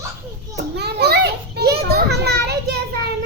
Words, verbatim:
ये तो हमारे जैसा है।